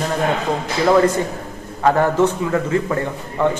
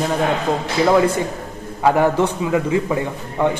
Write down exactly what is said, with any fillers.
नगर आपको केलावाड़ी से आधा दो किलोमीटर दूरी पड़ेगा।